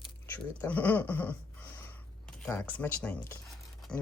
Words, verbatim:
Чуєте? Так, смачненький.